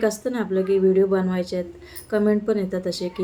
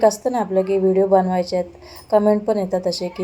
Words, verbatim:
असतं ना आपलं की व्हिडिओ बनवायचे आहेत, कमेंट पण येतात असे की